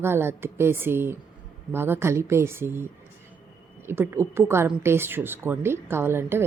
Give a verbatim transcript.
అలా తిప్పేసి బాగా కలిపేసి ఇప్పుడు ఉప్పు కారం టేస్ట్ చూసుకోండి, కావాలంటే